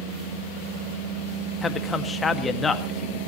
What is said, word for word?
have become shabby enough, if you